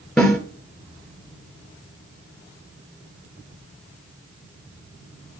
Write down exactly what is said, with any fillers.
(no speech)